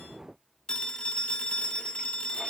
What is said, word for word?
(no speech)